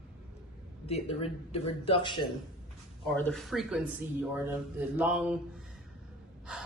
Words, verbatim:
the, the, re the reduction or the frequency or the, the long